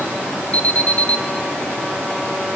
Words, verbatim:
(no speech)